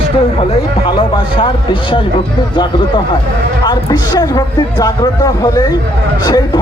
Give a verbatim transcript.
হলেই ভালোবাসার বিশ্বাস ভক্তি জাগ্রত হয়, আর বিশ্বাস ভক্তি জাগ্রত হলেই সেই